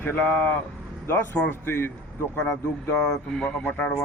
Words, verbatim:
છેલ્લા દસ વર્ષથી લોકોના દુઃખ દર્દ મટાડવા